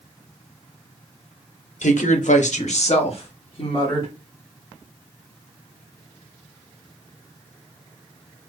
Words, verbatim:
Take your advice to yourself, he muttered.